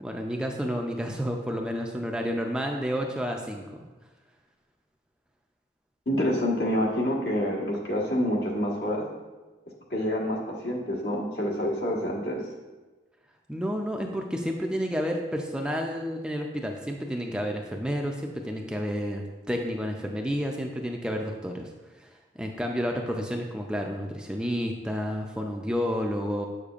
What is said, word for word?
Bueno, en mi caso no, en mi caso por lo menos un horario normal de ocho a cinco. Interesante, me imagino que los que hacen muchas más horas es porque llegan más pacientes, ¿no? ¿Se les avisa desde antes? No, no, es porque siempre tiene que haber personal en el hospital, siempre tienen que haber enfermeros, siempre tienen que haber técnicos en enfermería, siempre tienen que haber doctores. En cambio, las otras profesiones como, claro, nutricionista, fonoaudiólogo,